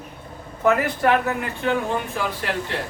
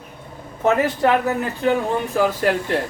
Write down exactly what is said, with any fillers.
Forest are the natural homes or shelter.